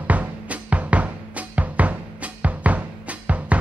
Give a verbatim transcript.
(no speech)